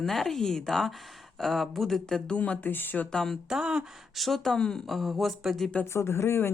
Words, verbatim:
енергії, да, будете думати, що там, та, що там, Господі, п'ятсот гривень,